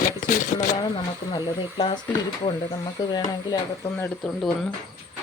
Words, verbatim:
അടച്ചു വെക്കുന്നതാണ് നമുക്ക് നല്ലത്. പ്ലാസ്റ്റിക് ഇരിപ്പുണ്ട്, നമുക്ക് വേണമെങ്കിൽ അകത്തുനിന്ന് എടുത്തുകൊണ്ട് വന്ന്